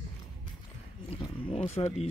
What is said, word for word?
Most of these